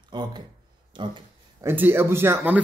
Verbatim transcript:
Okay. Okay. Enti ebusia mami